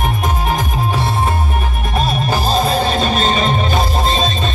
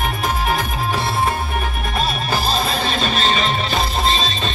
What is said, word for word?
(no speech)